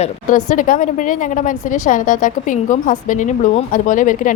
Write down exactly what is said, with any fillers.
dress എടുക്കാൻ വരുമ്പോഴേ ഞങ്ങളുടെ മനസ്സിൽ ഷാനത്താത്താക്ക് പിങ്കും ഹസ്ബൻഡിന് ബ്ലൂവും അതുപോലെ ഇവർക്ക്